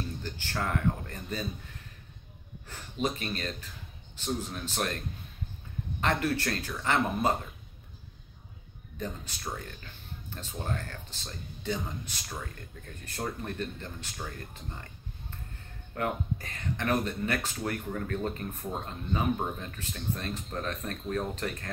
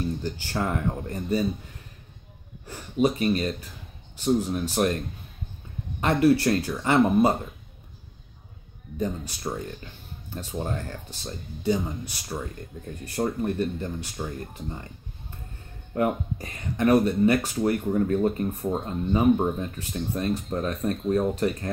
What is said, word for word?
the child, and then looking at Susan and saying, I do change her. I'm a mother. Demonstrate it. That's what I have to say. Demonstrate it, because you certainly didn't demonstrate it tonight. Well, I know that next week we're going to be looking for a number of interesting things, but I think we all take